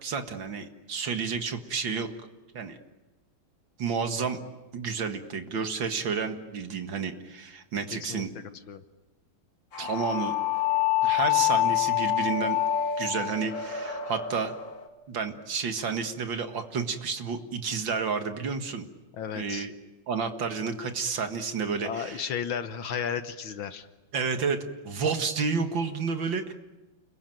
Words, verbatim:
Zaten hani söyleyecek çok bir şey yok. Yani muazzam güzellikte, görsel şölen bildiğin hani Kesinlikle Matrix'in katılıyorum. tamamı, her sahnesi birbirinden güzel. Hani hatta ben şey sahnesinde böyle aklım çıkmıştı, bu ikizler vardı biliyor musun? Ee, Evet. Anahtarcının kaçış sahnesinde böyle Aa, şeyler, hayalet ikizler. evet evet Vops diye yok olduğunda böyle